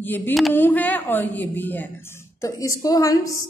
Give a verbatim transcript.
ये भी मुंह है और ये भी है, तो इसको हम